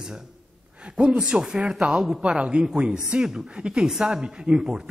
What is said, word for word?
Quando se oferta algo para alguém conhecido e, quem sabe, importante,